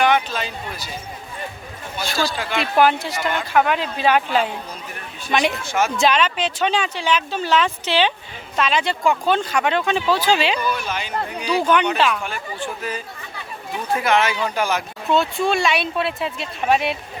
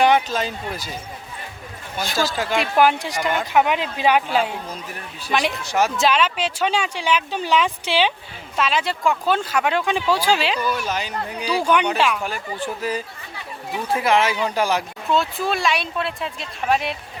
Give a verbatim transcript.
বিরাট line পড়েছে, সত্যি পঞ্চাশ টাকা খাবারে বিরাট লাইন। মানে যারা পেছনে আছে একদম লাস্টে, তারা যে কখন খাবারের ওখানে পৌঁছবে, দু ঘন্টা পৌঁছতে দু থেকে আড়াই ঘন্টা লাগবে। প্রচুর লাইন পড়েছে আজকে খাবারের।